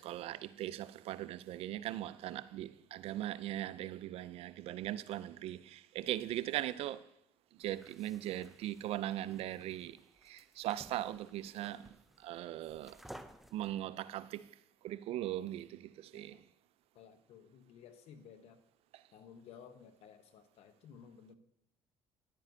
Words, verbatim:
sekolah I T, Islam terpadu dan sebagainya kan muatan di agamanya ada yang lebih banyak dibandingkan sekolah negeri. Ya kayak gitu-gitu kan itu jadi menjadi kewenangan dari swasta untuk bisa uh, mengotak-atik kurikulum gitu-gitu sih. Kalau aku lihat sih beda tanggung jawabnya, kayak swasta itu memang benar